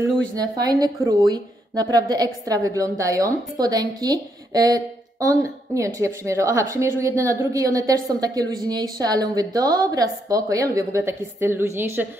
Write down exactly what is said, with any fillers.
luźne, fajny krój, naprawdę ekstra wyglądają. Spodenki, on, nie wiem czy je przymierzał, aha, przymierzył jedne na drugie i one też są takie luźniejsze, ale mówię, dobra, spoko, ja lubię w ogóle taki styl luźniejszy,